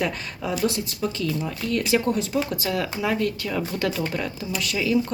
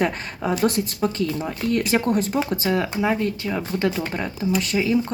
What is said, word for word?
досить спокійно. І з якогось боку це навіть буде добре, тому що інколи